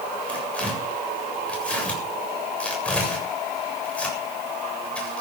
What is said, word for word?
(no speech)